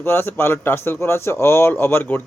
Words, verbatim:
করা আছে, parlour tassel করা আছে, অল ওভার গর্জিয়াস